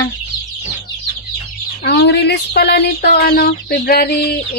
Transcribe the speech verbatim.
Ang release pala nito ano, February